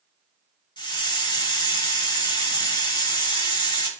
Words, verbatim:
(no speech)